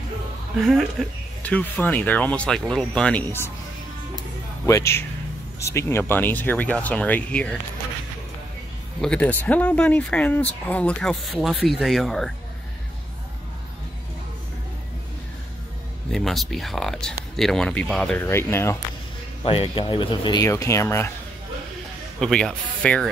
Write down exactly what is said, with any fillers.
Too funny. They're almost like little bunnies. Which, speaking of bunnies, here we got some right here. Look at this. Hello, bunny friends. Oh, look how fluffy they are. They must be hot. They don't want to be bothered right now by a guy with a video camera. Look, we got ferrets.